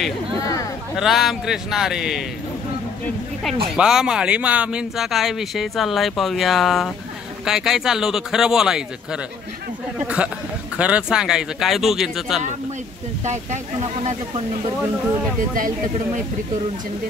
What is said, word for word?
रामकृष्ण हरी. बा माळी मामींचा काय विषय चाललाय पाहूया. काय काय चाललं होतं? खरं बोलायचं, खरं खरंच सांगायचं. काय दोघींचं चाललं होतं? काय काय कुणा कुणाचा फोन नंबर घेऊन ठेवला ते जाईल तिकडे मैत्री करून